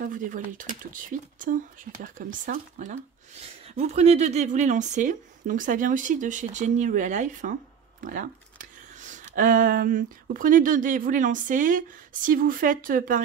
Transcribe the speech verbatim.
pas vous dévoiler le truc tout de suite. Je vais faire comme ça, voilà. Vous prenez deux dés, vous les lancez. Donc ça vient aussi de chez Jenny Real Life, hein, voilà. Euh, vous prenez deux dés, vous les lancez. Si vous faites par